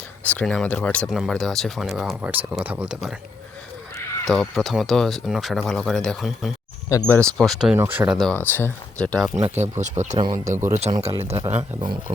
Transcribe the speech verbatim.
স্ক্রিনে আমাদের WhatsApp number দেওয়া আছে, ফোনে বা হোয়াটসঅ্যাপে কথা বলতে পারেন। তো প্রথমত নকশাটা ভালো করে দেখুন, একবারে স্পষ্টই নকশাটা দেওয়া আছে, যেটা আপনাকে ভোজপত্রের মধ্যে গুরুচান কালি দ্বারা এবং